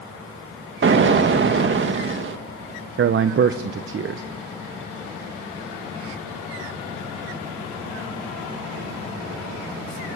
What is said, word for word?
Caroline burst into tears.